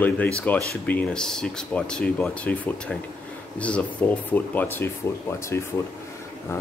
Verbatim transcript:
These guys should be in a six by two by two foot tank. This is a four foot by two foot by two foot.